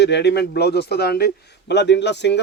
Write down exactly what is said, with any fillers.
Readymade blouse వస్తుందా అండి. మళ్ళీ దీంట్లో సింగిల్